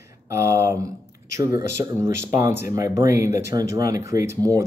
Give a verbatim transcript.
um, trigger a certain response in my brain that turns around and creates more